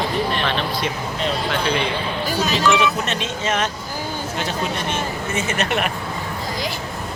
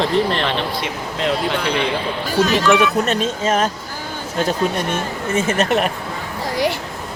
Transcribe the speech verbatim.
พี่แมวน้ำเค็มแมวที่มาทะเลก็คุ้นเราจะคุ้นอันนี้ใช่ไหมเราจะคุ้นอันนี้นี่น่ารัก